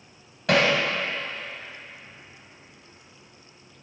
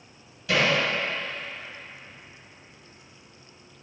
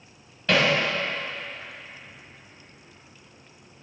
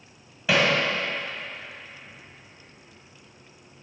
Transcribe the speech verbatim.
(no speech)